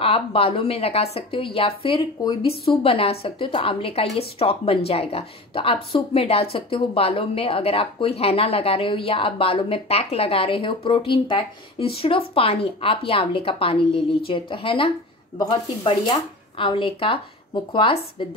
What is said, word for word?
आप बालों में लगा सकते हो या फिर कोई भी सूप बना सकते हो, तो आंवले का ये स्टॉक बन जाएगा। तो आप सूप में डाल सकते हो बालों में। अगर आप कोई हैना लगा रहे हो या आप बालों में पैक लगा रहे हो, प्रोटीन पैक, इंस्टेड ऑफ पानी आप ये आंवले का पानी ले लीजिए। तो है ना बहुत ही बढ़िया आंवले का मुखवास विद